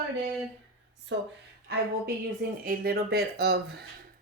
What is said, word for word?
started. So I will be using a little bit of